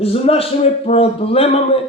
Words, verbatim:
з нашими проблемами